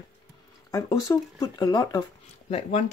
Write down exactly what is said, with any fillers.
I've also put a lot of like one